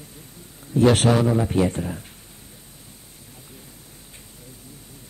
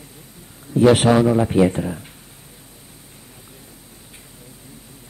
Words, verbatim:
Io sono la pietra.